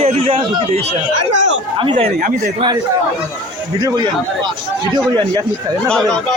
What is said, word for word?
আমি যাই আমি যাই তোমার ভিডিও করি আনি ভিডিও করি আনি